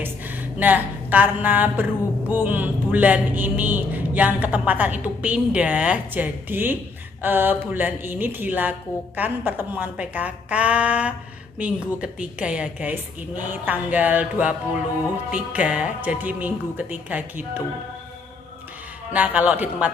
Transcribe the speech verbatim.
Nah, karena berhubung bulan ini yang ketempatan itu pindah, jadi uh, bulan ini dilakukan pertemuan P K K minggu ketiga ya guys. Ini tanggal dua puluh tiga, jadi minggu ketiga gitu. Nah, kalau di tempat